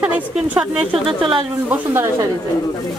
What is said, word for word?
Screenshot নিয়ে সোজা চলে আসবেন বসুন্ধরা শাড়িতে।